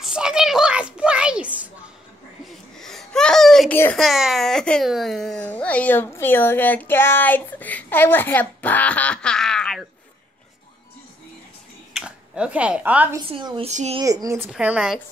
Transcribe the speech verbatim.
Second last place! Oh god! I don't feel good, guys. I want to barf. Okay, obviously Luigi needs a Paramax.